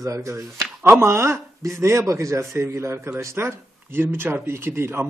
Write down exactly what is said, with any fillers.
Arkadaşlar. Ama biz neye bakacağız sevgili arkadaşlar? yirmi çarpı iki değil ama